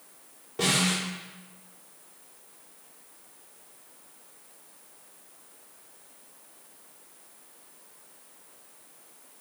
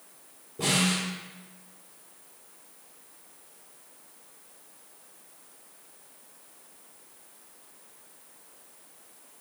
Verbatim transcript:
(no speech)